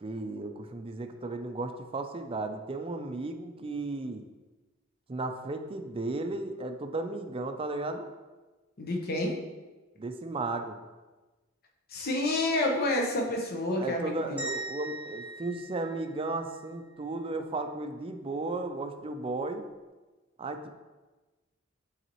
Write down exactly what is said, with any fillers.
que eu costumo dizer que eu também não gosto de falsidade. Tem um amigo que, que na frente dele é todo amigão, tá ligado? De quem? Desse mago. Sim, eu conheço essa pessoa que é É amigo toda, o, dele. o- finge ser amigão assim, tudo. Eu falo com ele de boa, eu gosto do boy. Aí, tipo,